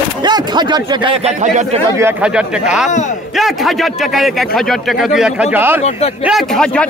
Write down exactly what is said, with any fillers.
এক হাজার টাকা এক এক হাজার টাকা দুই এক হাজার টাকা এক হাজার টাকা এক এক হাজার টাকা দুই এক হাজার এক হাজার